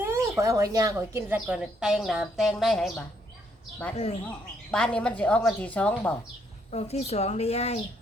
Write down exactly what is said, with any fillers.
ข่อยเอาหอยย่างข่อยกินซะก่อนแต่งน้ำแต่งได้ให้บ่บ้านบ้านนี้มันสิออกวันที่สองบ่ออกที่สองได้ยาย